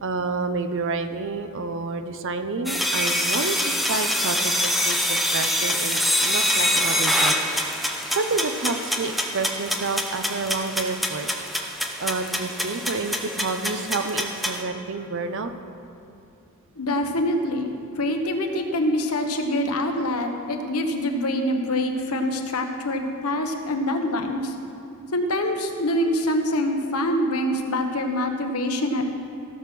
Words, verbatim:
uh, maybe writing or designing. I wanted to start something completely fresh and not like another job. Something that helps me express myself after a long day of work. Uh, do you think creative hobbies help me in preventing burnout? Definitely. Creativity can be such a good outlet. It gives the brain a break from structured tasks and deadlines. Sometimes doing something fun brings back your motivation